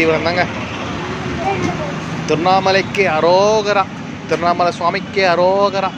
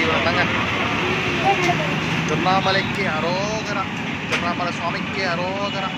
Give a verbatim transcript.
வந்தாங்க. திருவண்ணாமலைக்கு அரோகரா, திருவண்ணாமலை சுவாமிக்கு அரோகரா.